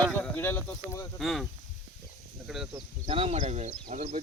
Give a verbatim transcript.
ಗಿಡ ಎಲ್ಲ ತೋರಿಸ ಮಗ. ಹ್ಞೂ ಆ ಕಡೆ ಎಲ್ಲ ತೋರಿಸ್ ಚೆನ್ನಾಗಿ ಮಾಡೇವೆ ಅದ್ರ ಬಗ್ಗೆ